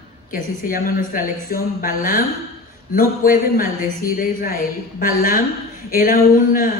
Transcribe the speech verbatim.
que así se llama nuestra lección, Balaam no puede maldecir a Israel. Balaam era una